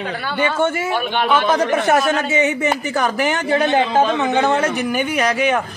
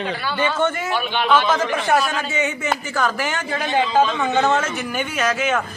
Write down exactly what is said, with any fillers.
देखो जी, ਆਪਾਂ ਤਾਂ ਪ੍ਰਸ਼ਾਸਨ ਅੱਗੇ ਇਹੀ ਬੇਨਤੀ ਕਰਦੇ ਆ, ਜਿਹੜੇ ਲੈਟਾਂ ਤੇ ਮੰਗਣ ਵਾਲੇ ਜਿੰਨੇ ਵੀ ਹੈਗੇ ਆ